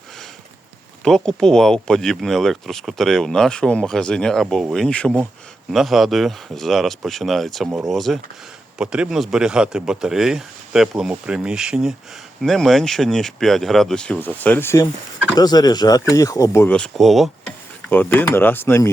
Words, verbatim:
Хто купував подібний електроскутери в нашому магазині або в іншому, нагадую, зараз починаються морози. Потрібно зберігати батареї в теплому приміщенні не менше, ніж п'ять градусів за Цельсієм та заряджати їх обов'язково один раз на місяць.